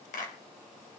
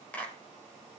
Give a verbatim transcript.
(no speech)